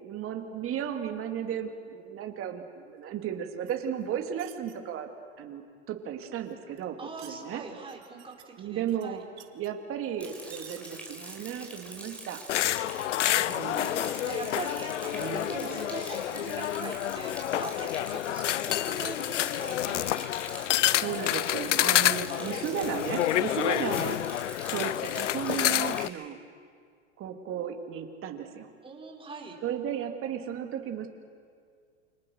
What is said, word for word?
もう見よう見真似で、なんか、なんて言うんです、私もボイスレッスンとかは、あの、取ったりしたんですけど、こっああ、ちですごい、ね。はい、本格的で、ではい。も、やっぱり、あの、ベルも違うなと思いました。そうなんです。あの、娘がね、もう俺ですよね。娘が、そう、日本の高校に行ったんですよ。おお、はい。それでやっぱりその時む